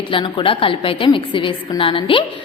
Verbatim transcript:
ఇట్లను కూడా కలిపి అయితే మిక్సీ వేసుకున్నానండి.